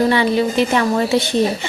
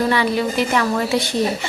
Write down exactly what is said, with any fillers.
आणली होती त्यामुळे तशी आहे.